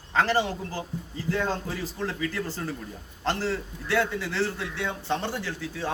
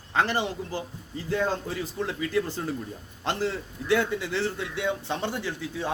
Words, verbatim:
അങ്ങനെ നോക്കുമ്പോൾ ഇദ്ദേഹം ഒരു സ്കൂളിലെ പി ടി എ പ്രസിഡന്റും കൂടിയാണ്. അന്ന് ഇദ്ദേഹത്തിൻ്റെ നേതൃത്വത്തിൽ ഇദ്ദേഹം സമ്മർദ്ദം ചെലുത്തിയിട്ട്